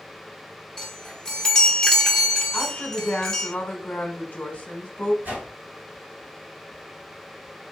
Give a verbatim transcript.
After the dance and other grand rejoicings, both